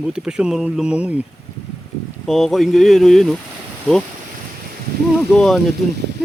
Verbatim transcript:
Buti pa siya marunong lumangoy. Pakakain kayo, yun o. Oh, ano gawa niya dun?